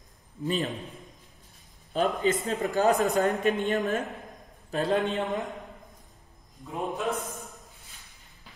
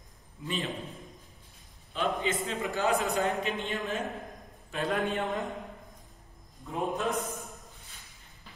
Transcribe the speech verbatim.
नियम। अब इसमें प्रकाश रसायन के नियम है। पहला नियम है ग्रोथस